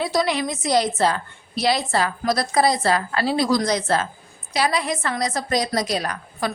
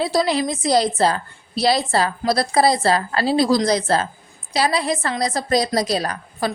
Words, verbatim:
तो नेहमीच यायचा यायचा मदत करायचा आणि निघून जायचा. त्यानं हे सांगण्याचा प्रयत्न केला पण